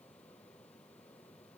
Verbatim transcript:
(no speech)